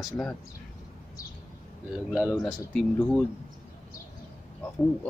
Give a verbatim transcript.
sa lahat, lalo na sa Team Luhod. Ako